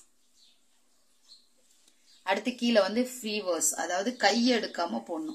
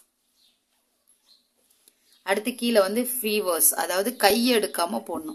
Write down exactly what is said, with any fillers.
அடுத்து கீழே வந்து ஃபீவர்ஸ், அதாவது கை எடுக்காம போடணும்.